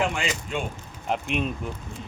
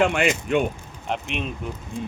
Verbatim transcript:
Calma aí, Joe. A Pinco.